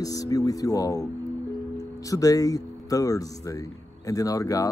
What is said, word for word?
Peace be with you all. Today, Thursday, and in our God